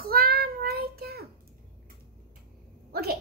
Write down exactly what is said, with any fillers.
Climb right down. Okay.